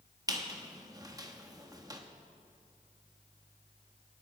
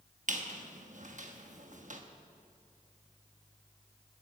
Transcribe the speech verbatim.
(no speech)